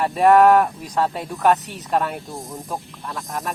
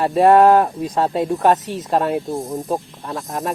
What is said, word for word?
Ada wisata edukasi sekarang itu untuk anak-anak